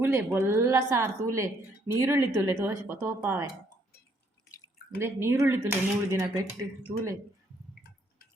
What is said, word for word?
ತೂಲೆ ಬೊಲ್ಲ ಸಾರು ತೂಲೆ ನೀರುಳ್ಳಿ ತೂಲೆ ತೋಷ ತೋಪಾವೆ ಅದೇ ನೀರುಳ್ಳಿ ತೂಲೆ ಮೂರು ದಿನ ಪೆಟ್ಟು ತೂಲೆ